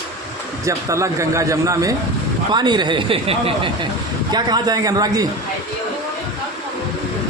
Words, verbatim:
जब तलक गंगा जमुना में पानी रहे। क्या कहा जाएंगे अनुराग जी?